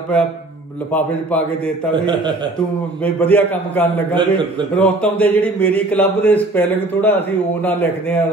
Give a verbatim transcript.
ਲਿਫਾਫੇ 'ਚ ਪਾ ਕੇ ਦੇਤਾ ਵੀ ਤੂੰ ਵਧੀਆ ਕੰਮ ਕਰਨ ਲੱਗਾ। ਰੋਸਤਮ ਦੇ ਜਿਹੜੀ ਮੇਰੀ ਕਲੱਬ ਦੇ ਸਪੈਲਿੰਗ ਥੋੜਾ ਅਸੀਂ ਉਹ ਨਾ ਲਿਖਦੇ ਆ